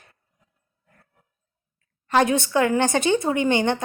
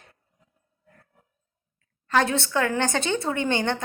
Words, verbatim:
हा ज्यूस करण्यासाठी थोडी मेहनत